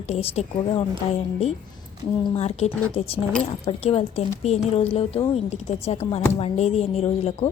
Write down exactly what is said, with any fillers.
Taste ఎక్కువగా ఉంటాయండి. మార్కెట్లో తెచ్చినవి అప్పటికే వాళ్ళు తెంపి ఎన్ని రోజులతో ఇంటికి తెచ్చాక మనం వండేది ఎన్ని రోజులకు.